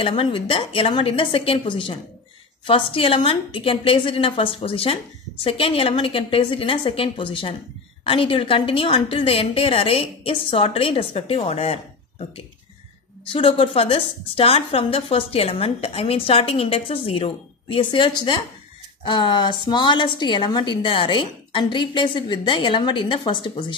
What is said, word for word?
element with the element in the second position. First element you can place it in a first position, second element you can place it in a second position, and it will continue until the entire array is sorted in respective order. Okay. Pseudocode for this: start from the first element, I mean starting index is zero. We search the uh, smallest element in the array and replace it with the element in the first position.